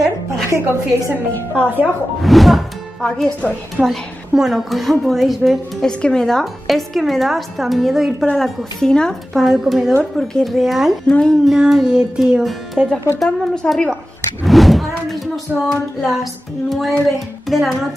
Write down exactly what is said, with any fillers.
para que confiéis en mí. Hacia abajo. Ah, aquí estoy. Vale. Bueno, como podéis ver, es que me da, es que me da hasta miedo ir para la cocina, para el comedor, porque real no hay nadie, tío. Teletransportándonos arriba. Ahora mismo son las nueve de la noche